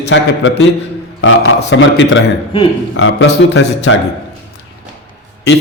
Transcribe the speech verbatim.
शिक्षा के प्रति समर्पित रहें। प्रस्तुत है शिक्षा गीत।